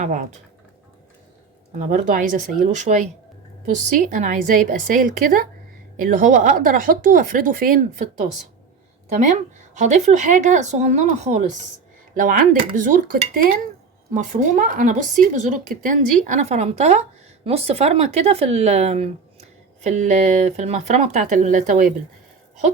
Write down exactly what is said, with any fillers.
مع بعضه. انا برضو عايزه اسيله شويه. بصي انا عايزاه يبقى سايل كده اللي هو اقدر احطه وافرده فين في الطاسه. تمام. هضيف له حاجه صغننه خالص. لو عندك بذور كتان مفرومه، انا بصي بذور الكتان دي انا فرمتها نص فرمه كده في ال في ال في المفرمه بتاعه التوابل.